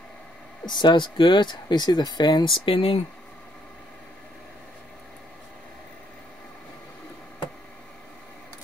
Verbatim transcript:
It sounds good. This is the fan spinning.